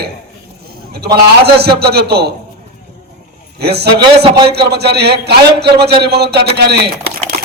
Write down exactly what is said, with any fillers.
मी तुम्हाला आजच शब्द देतो, हे सगळे सफाई कर्मचारी हे कायम कर्मचारी म्हणून त्या ठिकाणी